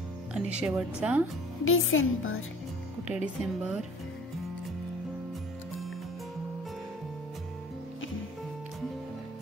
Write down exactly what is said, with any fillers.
आणि शेवटचा डिसेंबर. कुठे डिसेंबर?